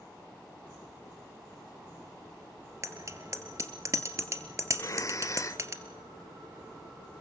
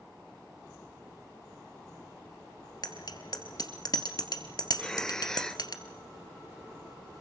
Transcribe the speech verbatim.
(no speech)